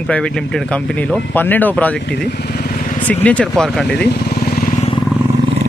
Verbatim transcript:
Private limited కంపెనీలో పన్నెండవ project ఇది. సిగ్నేచర్ పార్క్ అండి ఇది.